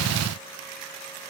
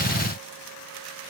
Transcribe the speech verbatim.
(no speech)